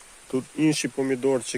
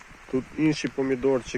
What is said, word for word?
Тут інші помідорчики.